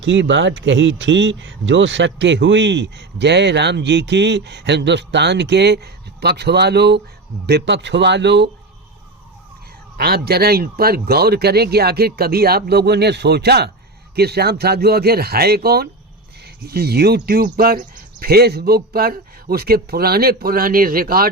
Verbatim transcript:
की बात कही थी जो सत्य हुई। जय राम जी की। हिंदुस्तान के पक्ष वालों, विपक्ष वालों, आप जरा इन पर गौर करें कि आखिर कभी आप लोगों ने सोचा कि श्याम साधु आखिर है कौन? यूट्यूब पर, फेसबुक पर उसके पुराने पुराने रिकॉर्ड